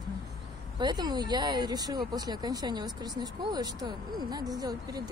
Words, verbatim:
Поэтому я решила после окончания воскресной школы, что ну, надо сделать перерыв.